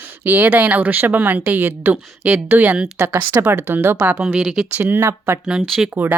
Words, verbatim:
ఏదైనా వృషభం అంటే ఎద్దు ఎద్దు ఎంత కష్టపడుతుందో పాపం వీరికి చిన్నప్పటి నుంచి కూడా